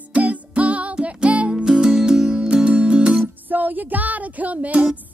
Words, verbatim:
is all there is. So you gotta commit.